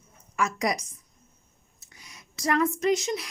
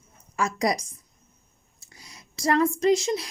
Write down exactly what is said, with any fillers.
occurs. Transpiration